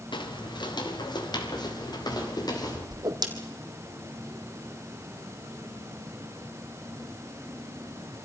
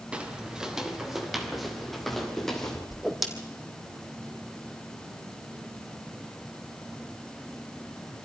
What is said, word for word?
(no speech)